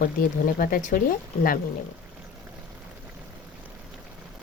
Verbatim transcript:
ওপর দিয়ে ধনেপাতা ছড়িয়ে নামিয়ে নেব।